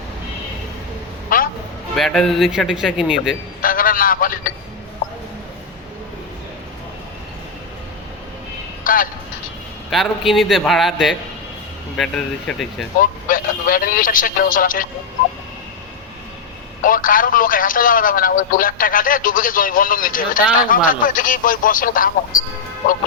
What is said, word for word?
battery রিক্সা টিক্সা কিনিয়ে দে টাকাটা না পালি কাজ কারো কিনি দে ভাড়া দে ব্যাটারি রিক্সা টিক্সা ও ব্যাটারি রিক্সা কেউ চালাচ্ছে ও কারো লোক হাতে যাওয়া যাবে না ওই দু লাখ টাকা দে দু বিঘে জমি বন্ধক নিতে হবে টাকা থাকবে দেখি ওই বছরে দাম